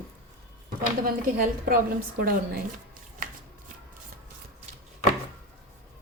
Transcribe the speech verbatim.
కొంతమందికి health problems కూడా ఉన్నాయి.